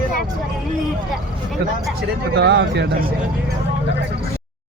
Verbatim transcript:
okay